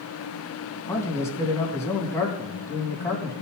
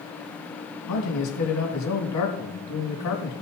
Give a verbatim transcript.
Hunting has fitted up his own parkland, doing the carpentry.